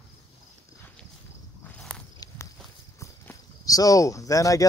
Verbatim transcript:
So then I guess